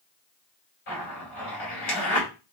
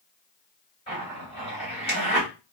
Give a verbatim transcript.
(no speech)